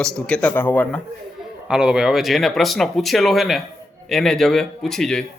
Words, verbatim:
વસ્તુ કહેતા હતા સવારના. હાલો ભાઈ, હવે જેને પ્રશ્ન પૂછેલો છે ને એને જ હવે પૂછી જોઈ.